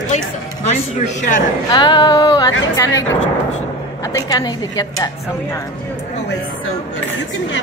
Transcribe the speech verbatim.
Lisa. Mine's bruschetta. Oh, I think I need to. I think I need to get that sometime. Oh, it's so good. You can have